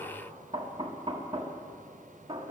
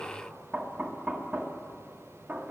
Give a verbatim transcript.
(no speech)